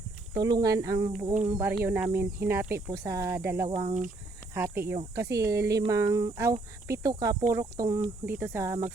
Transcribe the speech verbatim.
tulungan ang buong baryo namin. Hinati po sa dalawang hati yung. Kasi limang, aw, oh, pito ka purok tong dito sa mag